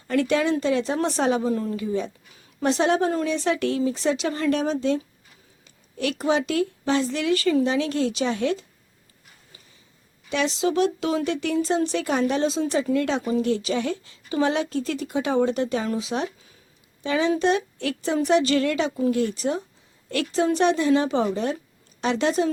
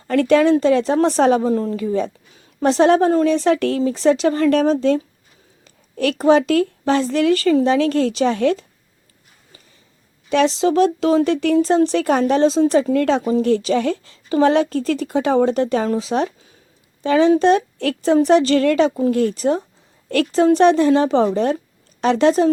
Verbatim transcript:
आणि त्यानंतर याचा मसाला बनवून घेऊयात. मसाला बनवण्यासाठी मिक्सरच्या भांड्यामध्ये एक वाटी भाजलेले शेंगदाणे घ्यायचे आहेत. त्याचसोबत दोन ते तीन चमचे कांदा लसूण चटणी टाकून घ्यायची आहे, तुम्हाला किती तिखट आवडतं त्यानुसार. त्यानंतर एक चमचा जिरे टाकून घ्यायचं, एक चमचा धना पावडर, अर्धा चमचा